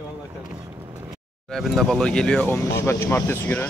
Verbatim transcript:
Eyvallah kardeşim. Abinin de balığı geliyor on üç Şubat Cumartesi günü.